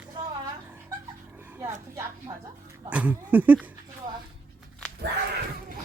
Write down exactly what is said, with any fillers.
들어와. 야, 그게 앞이 맞아? 들어와.